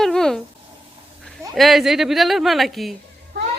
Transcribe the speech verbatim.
এই যে এটা বিড়ালের মা নাকি?